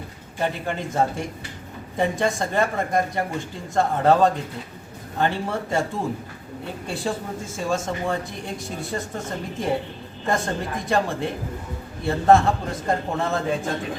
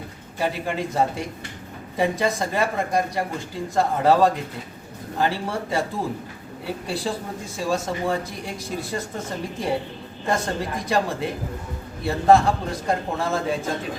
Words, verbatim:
त्या ठिकाणी जाते, त्यांच्या सगळ्या प्रकारच्या गोष्टींचा आढावा घेते आणि मग त्यातून एक केशवस्मृती सेवा समूहाची एक शीर्षस्थ समिती आहे, त्या समितीच्यामध्ये यंदा हा पुरस्कार कोणाला द्यायचा ते